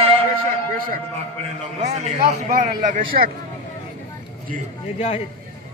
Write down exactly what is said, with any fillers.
बेशक बेशक, सुभान अल्लाह बेशक।